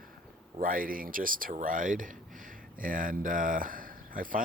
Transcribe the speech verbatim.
riding just to ride. And uh, I finally